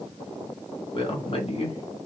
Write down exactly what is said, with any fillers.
Well, my dear,